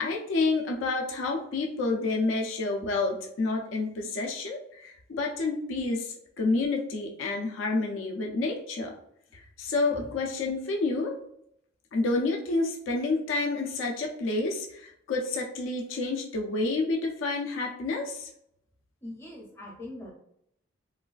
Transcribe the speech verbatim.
I think about how people they measure wealth not in possession but in peace, community, and harmony with nature. So, a question for you: don't you think spending time in such a place could subtly change the way we define happiness? Yes, I think that.